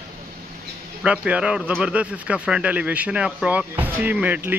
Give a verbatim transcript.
बड़ा प्यारा और ज़बरदस्त इसका फ्रंट एलिवेशन है। अप्रॉक्सीमेटली